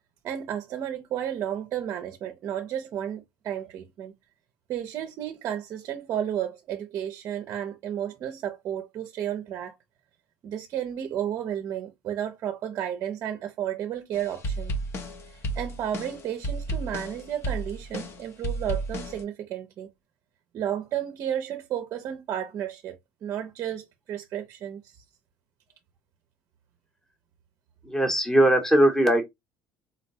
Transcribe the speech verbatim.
And asthma require long-term management, not just one-time treatment. Patients need consistent follow-ups, education, and emotional support to stay on track. This can be overwhelming without proper guidance and affordable care options. Empowering patients to manage their condition improves outcomes significantly. Long term care should focus on partnership, not just prescriptions. Yes, you are absolutely right.